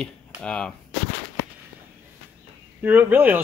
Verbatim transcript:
Uh, you're really